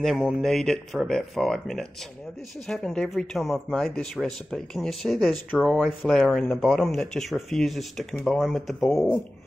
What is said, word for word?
Then we'll knead it for about five minutes. Now this has happened every time I've made this recipe. Can you see there's dry flour in the bottom that just refuses to combine with the ball?